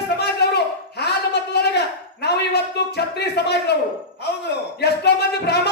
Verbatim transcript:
ಸಮಾಜದವರು ಹಾಲು ಮತ್ತು ನನಗ ನಾವು ಇವತ್ತು ಕ್ಷತ್ರಿಯ ಸಮಾಜದವರು. ಹೌದು. ಎಷ್ಟೋ ಮಂದಿ ಬ್ರಾಹ್ಮಣ